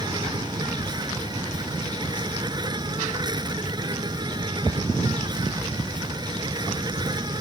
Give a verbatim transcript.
(no speech)